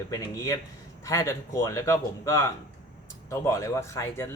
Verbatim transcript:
เป็นอย่างนี้แทบจะทุกคนแล้วก็ผมก็ต้องบอกเลยว่าใครจะ